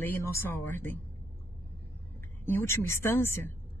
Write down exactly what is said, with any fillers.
lei e nossa ordem. Em última instância,